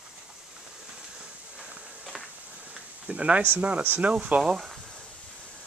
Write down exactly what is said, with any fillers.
Getting a nice amount of snowfall.